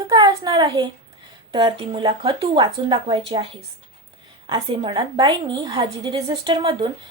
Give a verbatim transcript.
काय असणार आहे? तर ती मुलाखत तू वाचून दाखवायची आहेस. असे म्हणत बाईंनी हाजिरी रजिस्टरमधून